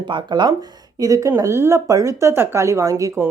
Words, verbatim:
பார்க்கலாம். இதுக்கு நல்ல பழுத்த தக்காளி வாங்கிக்கோங்க.